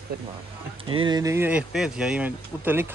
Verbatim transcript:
Ini ini specie, ਉੱਤੇ ਲਿਖ